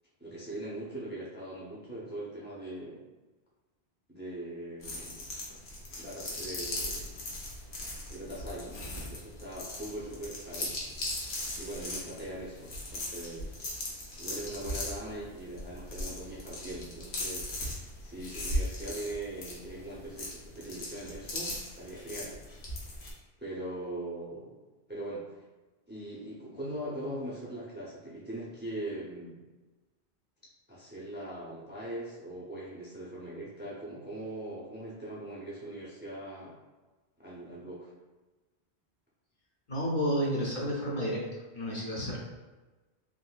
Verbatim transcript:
Lo que se viene mucho y lo que le está dando mucho es todo el tema de, de, data, de, de data science. Eso está súper, súper high. Y bueno, yo me está pegar eso. Entonces, huele una buena rama y, y además tenemos dos mil pacientes. Entonces, si la universidad tiene una especialización en eso, estaría genial. Pero, pero bueno, ¿y, y cuándo vas a comenzar las clases? ¿Y tienes que hacer la P A E S o puedes ingresar de forma directa? ¿Cómo, cómo, cómo es el tema como ingreso a la universidad al, al B O C? No puedo ingresar de forma directa, no necesito hacer.